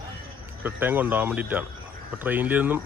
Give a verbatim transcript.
ചട്ടയം കൊണ്ടുപോകാൻ വേണ്ടിയിട്ടാണ്. അപ്പോൾ ട്രെയിനിലൊന്നും